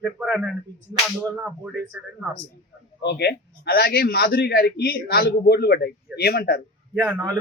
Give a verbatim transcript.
Flipper అని అనిపించింది, అందువల్ల ఆ బోర్డు వేసాడని నా ఓకే. అలాగే మాధురి గారికి నాలుగు బోర్డులు పడ్డాయి, ఏమంటారు? యా నాలుగు